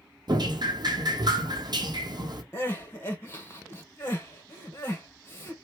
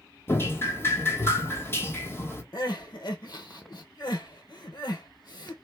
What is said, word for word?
(no speech)